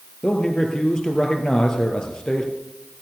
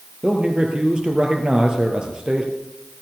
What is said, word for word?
Though he refused to recognize her as a state,